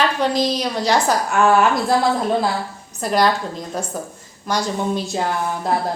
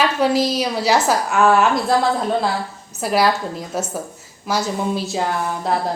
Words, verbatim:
आठवणी म्हणजे असा आम्ही जमा झालो ना, सगळ्या आठवणी येत असतात माझ्या मम्मीच्या, दादा